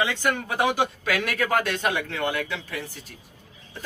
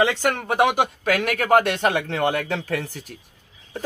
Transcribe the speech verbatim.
Collection बताऊं तो पहनने के बाद ऐसा लगने वाला है एकदम फैंसी चीज।